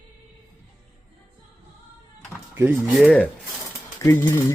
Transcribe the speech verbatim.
그 이게 그 일이